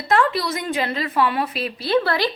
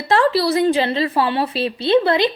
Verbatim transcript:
without using general form of A P A, बरी